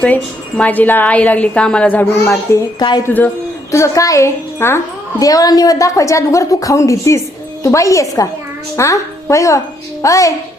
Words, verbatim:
माझी ला आई लागली कामाला झाडून मारते. काय तुझं तुझं काय आहे हा? देवाला निवेद दाखवायच्या अगोदर तू खाऊन घेतीस. तू बाई आहेस का हा? होय ग? अय